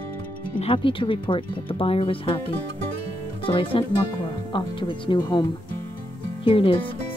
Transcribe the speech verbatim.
I'm happy to report that the buyer was happy, so I sent Makwa off to its new home. Here it is,